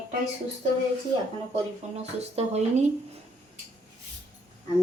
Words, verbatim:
একটাই সুস্থ হয়েছি, এখনো পরিপূর্ণ সুস্থ হইনি।